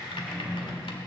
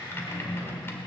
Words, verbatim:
(no speech)